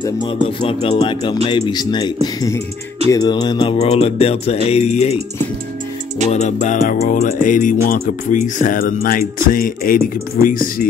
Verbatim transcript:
That motherfucker like a maybe snake. Hit her in a roller Delta eighty-eight. What about a roller eighty-one Caprice? Had a nineteen eighty Caprice shit.